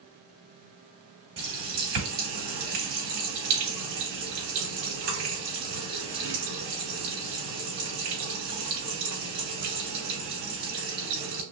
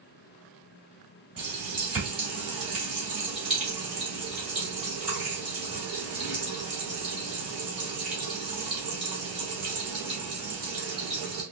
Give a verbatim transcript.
(no speech)